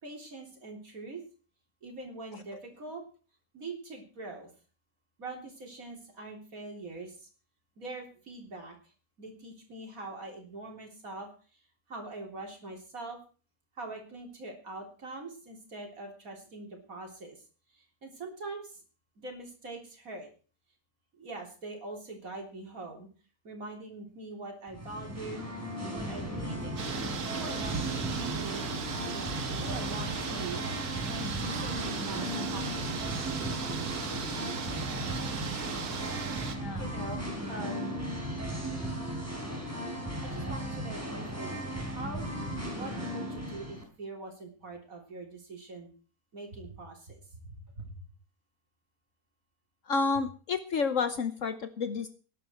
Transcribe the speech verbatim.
patience, and truth, even when difficult, lead to growth. Wrong decisions aren't failures, they're feedback. They teach me how I ignore myself, how I rush myself, how I cling to outcomes instead of trusting the process. And sometimes the mistakes hurt. Yes, they also guide me home, reminding me what I value, what I need, and who I want to who I want to be, and choosing them now often you know, um, I just want to know one thing. How, what would you do if fear wasn't part of your decision making process? Um, if fear wasn't part of the dis-